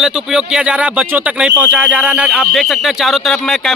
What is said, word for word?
उपयोग किया जा रहा है, बच्चों तक नहीं पहुंचाया जा रहा है। आप देख सकते हैं चारों तरफ मैं